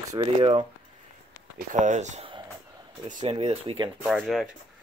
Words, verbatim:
video because this is going to be this weekend's project.